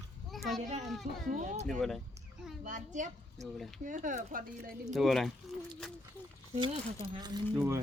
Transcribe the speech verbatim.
เราจะได้อันซุกๆดูอะไรหวานเจี๊ยบดูอะไรพอดีเลยดูอะไรเออเขาจะหาดูอะไร